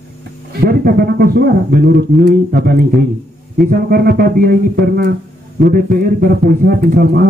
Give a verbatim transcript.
Jadi tabana koswara menurut Nui tabana ini. Misal karena Pak Bia ini pernah no D P R para polisi misal maaf